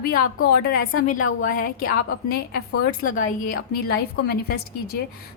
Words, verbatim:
अभी आपको ऑर्डर ऐसा मिला हुआ है कि आप अपने एफर्ट्स लगाइए, अपनी लाइफ को मैनिफेस्ट कीजिए,